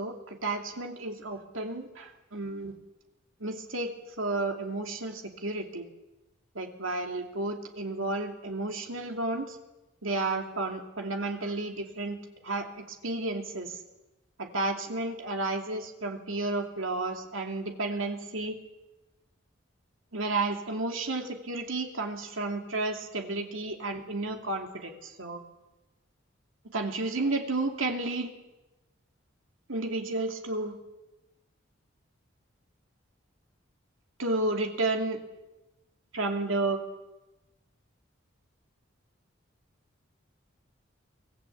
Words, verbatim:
So attachment is often um, mistake for emotional security. Like while both involve emotional bonds, they are fun- fundamentally different ha- experiences. Attachment arises from fear of loss and dependency, whereas emotional security comes from trust, stability, and inner confidence. So, confusing the two can lead individuals to to return from the